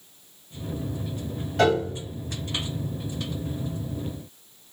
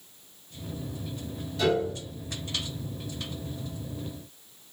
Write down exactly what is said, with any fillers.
(no speech)